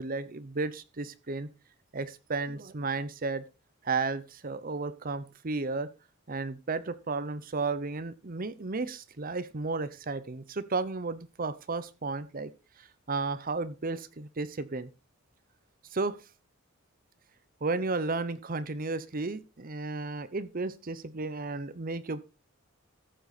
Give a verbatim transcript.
like it builds discipline, expands mindset, helps uh, overcome fear, and better problem solving, and ma- makes life more exciting. So, talking about the fir- first point, like uh, how it builds discipline. So, when you are learning continuously, uh, it builds discipline and make you